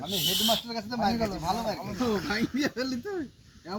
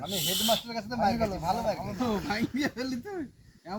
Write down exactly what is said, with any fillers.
আমি হেডমাস্টারের কাছে তো মার গেল ভালো ভাই ভাই নিয়ে ফেললি তুই